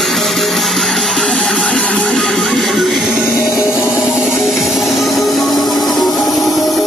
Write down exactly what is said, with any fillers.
(no speech)